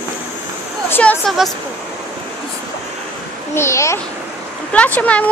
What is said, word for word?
Și o să vă spun. Mie îmi place mai mult